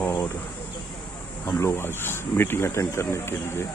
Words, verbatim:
और हम लोग आज मीटिंग अटेंड करने के लिए